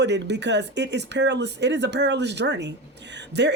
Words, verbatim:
because it is perilous. It is a perilous journey. There